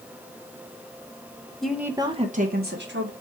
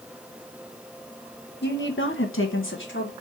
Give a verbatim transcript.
You need not have taken such trouble.